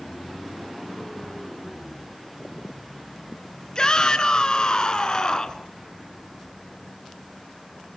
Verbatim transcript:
Got him!